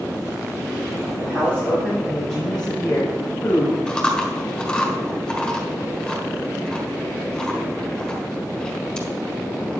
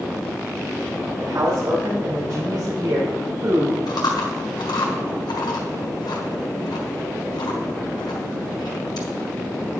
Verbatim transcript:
The palace opened and the genies appeared, who,